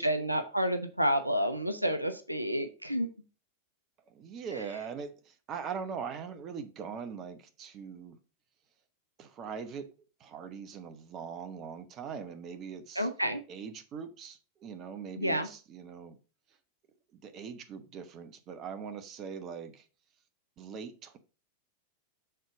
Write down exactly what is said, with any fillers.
solution, not part of the problem, so to speak. Yeah, and it I, I don't know. I haven't really gone like to private parties in a long, long time. And maybe it's Okay. age groups, you know, maybe Yeah. it's, you know, the age group difference, but I want to say like late